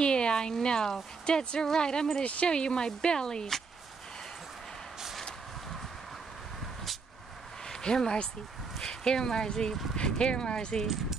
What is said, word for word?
Yeah, I know. That's right. I'm going to show you my belly. Here, Marcy. Here, Marcy. Here, Marcy.